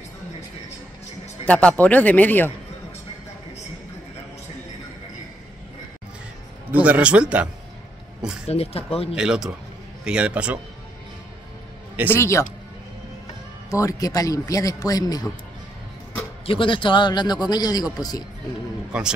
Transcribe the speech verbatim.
Tapaporos de medio. ¿Duda resuelta? ¿Dónde está, coño? El otro, que ya de paso. Ese. Brillo. Porque para limpiar después es mejor. Yo cuando estaba hablando con ella digo, pues sí. Con